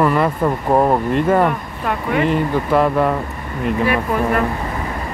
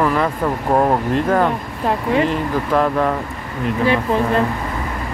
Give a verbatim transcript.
U nastavku ovog videa. Da, tako je. I do tada vidimo se. Lijep pozdrav.